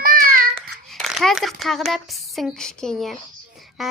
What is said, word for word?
Hozir tag'da pissing kichkina.